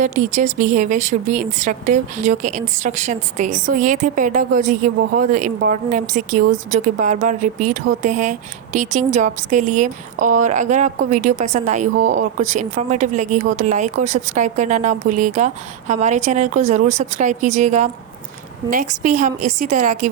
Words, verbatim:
The teacher's behavior should be instructive, जो कि instructions थे। so ये थे pedagogy के बहुत important M C Qs जो कि बार बार रिपीट होते हैं टीचिंग जॉब्स के लिए। और अगर आपको वीडियो पसंद आई हो और कुछ इन्फॉर्मेटिव लगी हो तो लाइक और सब्सक्राइब करना ना भूलिएगा। हमारे चैनल को ज़रूर सब्सक्राइब कीजिएगा। नेक्स्ट भी हम इसी तरह की